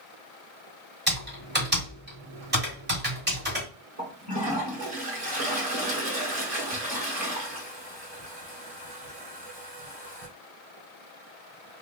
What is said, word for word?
(no speech)